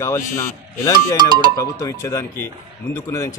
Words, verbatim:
కావాల్సిన ఎలాంటి అయినా కూడా ప్రభుత్వం ఇచ్చేదానికి ముందుకున్నదని